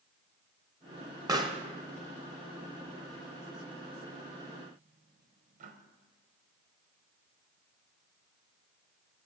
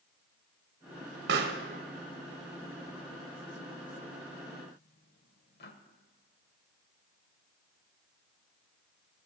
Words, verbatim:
(no speech)